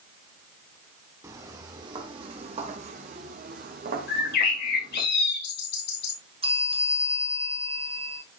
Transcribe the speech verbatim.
(no speech)